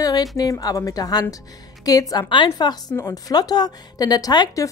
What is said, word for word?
Gerät nehmen, aber mit der Hand geht es am einfachsten und flotter, denn der Teig dürfte